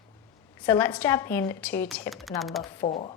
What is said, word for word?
So let's jump into tip number four.